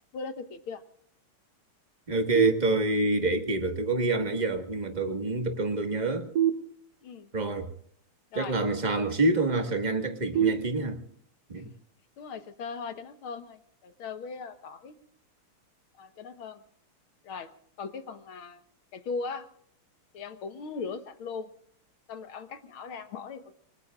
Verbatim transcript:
Vừa đã thử kỷ chưa? Ok, tôi để kịp rồi, tôi có ghi âm nãy giờ nhưng mà tôi cũng tập trung tôi nhớ Ừ, rồi. Chắc rồi. là xào một xíu thôi ha, xào nhanh chắc thịt nhanh chín ha. Đúng rồi, sờ sơ thôi cho nó thơm thôi. Sờ sơ với ờ, tỏi ờ, cho nó thơm. Rồi, còn cái phần à, cà chua á thì ông cũng rửa sạch luôn. Xong rồi ông cắt nhỏ ra, bỏ đi phần